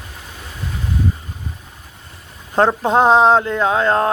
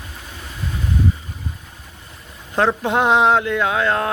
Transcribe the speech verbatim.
ਹਰ ਪਹਾਲ ਆਇਆ